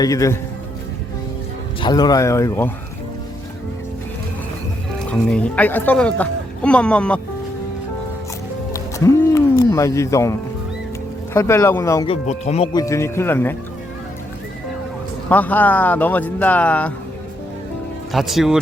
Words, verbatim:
애기들 잘 놀아요. 이거 강냉이. 아이, 아, 떨어졌다. 엄마 엄마 엄마. 음 맛있어. 살 빼려고 나온 게 뭐 더 먹고 있으니 큰일 났네. 하하, 넘어진다. 다치고